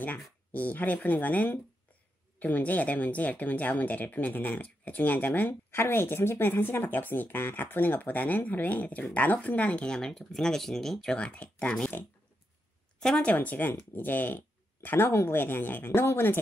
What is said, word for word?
이 하루에 푸는 거는 두 문제, 여덟 문제, 열두 문제, 아홉 문제를 풀면 된다는 거죠. 중요한 점은 하루에 이제 삼십 분에서 한 시간밖에 없으니까 다 푸는 것보다는 하루에 이렇게 좀 나눠 푼다는 개념을 조금 생각해 주시는 게 좋을 것 같아요. 그 다음에 이제 세 번째 원칙은 이제 단어 공부에 대한 이야기가 단어 공부는 제